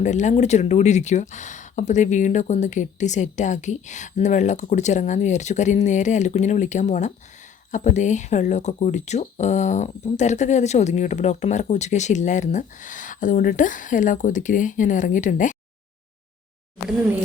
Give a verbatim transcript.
എല്ലാം കൂടി ചുരുണ്ടുകൂടി ഇരിക്കുക. അപ്പോൾ ഇത് വീണ്ടും ഒക്കെ ഒന്ന് കെട്ടി സെറ്റാക്കി ഒന്ന് വെള്ളമൊക്കെ കുടിച്ചിറങ്ങാമെന്ന് വിചാരിച്ചു. കാര്യം ഇനി നേരെ അല്ലിക്കുഞ്ഞിനെ വിളിക്കാൻ പോകണം. അപ്പോൾ ഇതേ വെള്ളമൊക്കെ കുടിച്ചു. അപ്പം തിരക്കൊക്കെ ഏകദേശം ഒതുങ്ങി കിട്ടും. അപ്പോൾ ഡോക്ടർമാർക്ക് ഉച്ചയ്ക്ക് ശേഷം ഇല്ലായിരുന്നു. അതുകൊണ്ടിട്ട് എല്ലാം ഒതുക്കി ഞാൻ ഇറങ്ങിയിട്ടുണ്ടേ. ഇവിടെ നിന്ന്